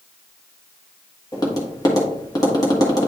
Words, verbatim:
(no speech)